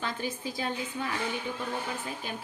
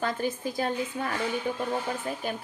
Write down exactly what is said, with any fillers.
પાંત્રીસથી ચાલીસમાં આડો લીટો કરવો પડશે, કેમ